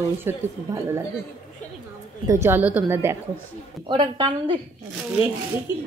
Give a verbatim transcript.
সত্যি খুব ভালো লাগে। তো চলো তোমরা দেখো ওরা কান দেখি